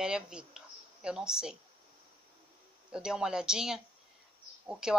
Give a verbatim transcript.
Vitor, eu não sei. Eu dei uma olhadinha, o que eu